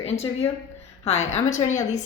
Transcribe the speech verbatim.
interview. Hi, I'm attorney Alicia